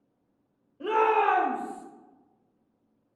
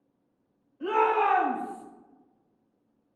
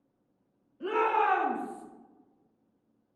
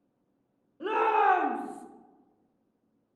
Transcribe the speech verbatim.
(no speech)